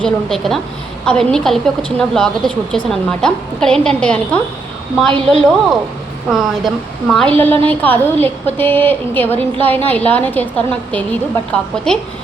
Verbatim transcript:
వీడియోలు ఉంటాయి కదా, అవన్నీ కలిపి ఒక చిన్న బ్లాగ్ అయితే షూట్ చేశాను అనమాట. ఇక్కడ ఏంటంటే కనుక మా ఇళ్ళల్లో ఇదే మా ఇళ్ళల్లోనే కాదు, లేకపోతే ఇంకెవరింట్లో అయినా ఇలానే చేస్తారో నాకు తెలీదు. బట్ కాకపోతే